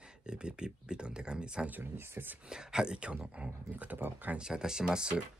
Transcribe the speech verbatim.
ビビビトン手紙さん章の一節。はい、今日の御言葉を感謝いたします。